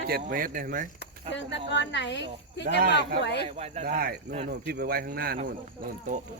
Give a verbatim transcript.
เจ็ดเมตรเห็นไหมเชิงตะกอนไหนที่จะบอกหวยได้นู่นนู่นพี่ไปไว้ข้างหน้านู่นนู่นโต๊ะ